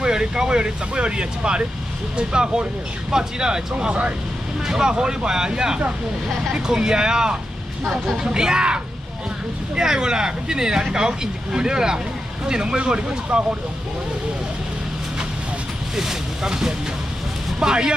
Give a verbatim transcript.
尾二哩，九尾二哩，十尾二哩啊，一百哩，一百块，一百几啦，一百，一百块你卖啊，遐，你困起来啊！哎呀，你系无啦？紧点啦，你甲我印一句了啦，你两尾个，你搁一百块你。谢谢，感谢你，百呀。